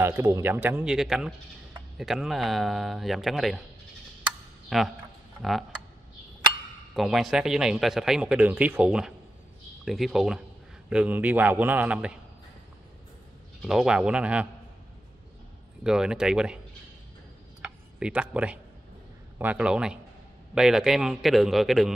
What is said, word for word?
à, cái buồng giảm chấn với cái cánh cái cánh uh, giảm chấn ở đây nè. À, đó. Còn quan sát ở dưới này chúng ta sẽ thấy một cái đường khí phụ nè, đường khí phụ nè, đường đi vào của nó là nằm đây, lỗ vào của nó này ha, rồi nó chạy qua đây, đi tắt qua đây, qua cái lỗ này. Đây là cái cái đường gọi cái đường